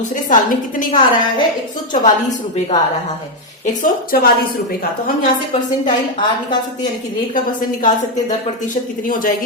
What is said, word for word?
दूसरे साल में कितने का आ रहा है, एक सौ चवालीस रुपए का आ रहा है, एक सौ चवालीस रुपए का। तो हम यहाँ से परसेंटाइल आर निकाल सकते हैं, यानी कि रेट का परसेंट निकाल सकते हैं। दर प्रतिशत कितनी हो जाएगी,